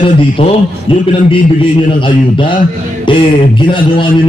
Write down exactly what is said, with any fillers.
dito, yung pinambibigay nyo ng ayuda, eh, ginagawa nyo